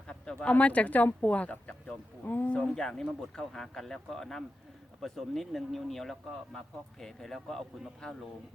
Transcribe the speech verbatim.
ครับแต่ว่าเอามาจากจอมปลวกจากจอมปลวกสองอย่างนี้มาบดเข้าหากันแล้วก็เอาน้ำผสมนิดนึงเหนียวๆแล้วก็มาพอกแผลแล้วก็เอาขุยมะพร้าวโรย